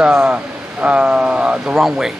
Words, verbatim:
uh, uh, the wrong way.